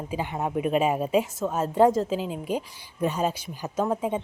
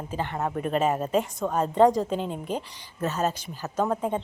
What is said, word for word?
ಕಂತಿನ ಹಣ ಬಿಡುಗಡೆ ಆಗುತ್ತೆ. ಸೊ ಅದರ ಜೊತೆನೇ ನಿಮಗೆ ಗೃಹಲಕ್ಷ್ಮಿ ಹತ್ತೊಂಬತ್ತನೇ ಕಂತು